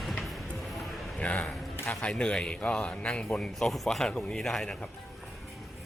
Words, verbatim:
ถ้าใครเหนื่อยก็นั่งบนโซฟาตรงนี้ได้นะครับ